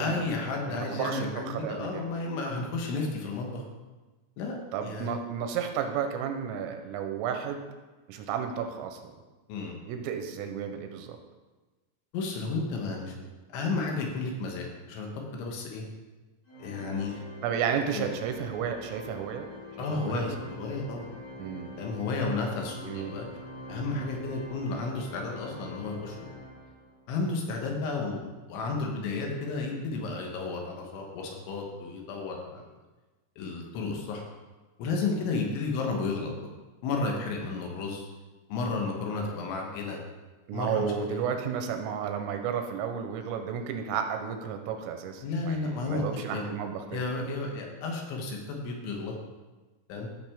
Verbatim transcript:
أي حد عايز مطبخش يعمل المطبخ كده يعني آه، ما ما هنخش نفتي في المطبخ، لأ طب يعني ن نصيحتك بقى كمان لو واحد مش متعلم طبخ أصلًا، إمم. يبدأ إزاي ويعمل إيه بالضبط؟ بُص لو أنت ما مش أهم حاجة يكون ليك مزاج، عشان الطبخ ده بس إيه، يعني طب يعني أنت شا شايفها هواية شايفها هواية؟ شايفها آه هواية هواية، مثلًا؟ هواية طبعًا، إمم. فاهم، هواية ونَفَس ويبقى أهم حاجة كده يكون عنده استعداد أصلًا إن هو يخش عنده استعداد بقى و وعنده البدايات كده يبتدي بقى يدوّر على ص وصفات ويدوّر على ال الطرق الصح، ولازم كده يبتدي يجرّب ويغلط برضه، مرّة يتحرق منّه الرز، مرّة المكرونة تبقى معجنة، ما مرّة مش هو عارف دلوقتي مثلًا ما هو لمّا يجرّب في الأول ويغلط ده ممكن يتعقد ويكره الطبخ أساسًا، لا، ما لا، ي لأ، ما ما هو يقفش ناحية ي المطبخ يا تاني. يا يا أشطر ستات بيوت بيغلطوا، فاهم؟